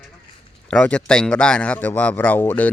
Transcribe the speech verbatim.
เราจะแต่งก็ได้นะครับแต่ว่าเราเดิน